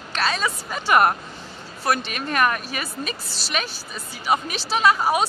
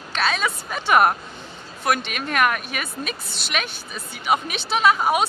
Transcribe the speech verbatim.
geiles Wetter. Von dem her, hier ist nichts schlecht. Es sieht auch nicht danach aus,